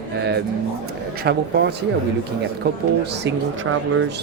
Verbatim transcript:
um, travel party? Are we looking at couples, single travelers?